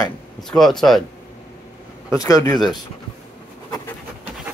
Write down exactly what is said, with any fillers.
Let's go outside. Let's go do this.